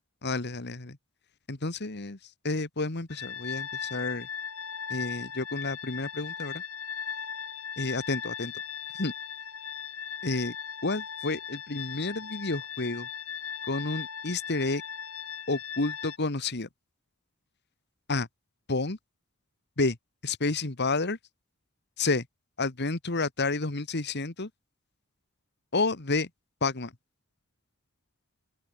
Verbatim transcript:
Dale, dale, dale. Entonces, eh, podemos empezar. Voy a empezar eh, yo con la primera pregunta, ¿verdad? Eh, atento, atento. Eh, ¿cuál fue el primer videojuego con un Easter egg oculto conocido? A. Pong. B. Space Invaders. C. Adventure Atari dos mil seiscientos. O D. Pac-Man.